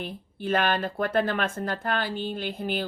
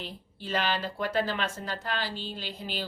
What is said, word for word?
ila nakwata na masanata ni lehene